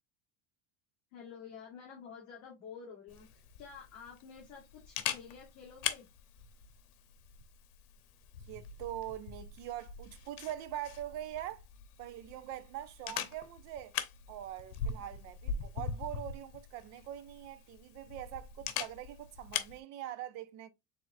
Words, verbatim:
Hello यार, मैं ना बहुत ज्यादा बोर हो रही हूँ। क्या आप मेरे साथ कुछ पहेलियाँ खेलोगे? ये तो नेकी और पूछ पूछ वाली बात हो गई यार। पहेलियों का इतना शौक है मुझे। और फिलहाल मैं भी बहुत बोर हो रही हूँ, कुछ करने को ही नहीं है। टीवी पे भी ऐसा कुछ लग रहा है कि कुछ समझ में ही नहीं आ रहा देखने।